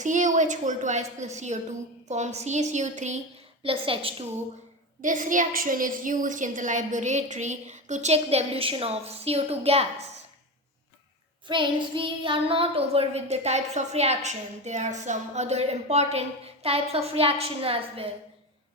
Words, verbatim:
C A O H whole twice plus C O two forms C a C O three plus H two O. This reaction is used in the laboratory to check the evolution of C O two gas. Friends, we are not over with the types of reaction. There are some other important types of reaction as well.